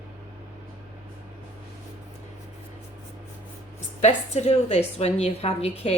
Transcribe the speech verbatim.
It's best to do this when you've had your cake